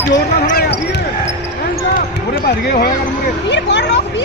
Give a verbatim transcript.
जोर ना थोड़ा यार, पूरे भर गए होया करेंगे।